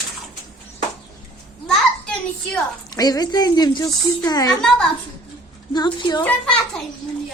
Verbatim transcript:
Bak dönüşüyor. Evet annem çok güzel. Ama bak. Ne yapıyor? Çöpe atayım bunu ya.